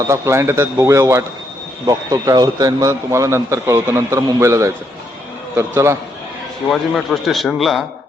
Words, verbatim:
आता क्लायंट येतात, बघूया वाट बघतो काय होतं आणि मग तुम्हाला नंतर कळवतो. नंतर मुंबईला जायचं. तर चला, शिवाजी मेट्रो स्टेशनला